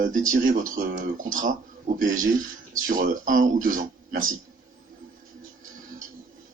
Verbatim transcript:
d'étirer votre contrat au P S G sur un ou deux ans. Merci.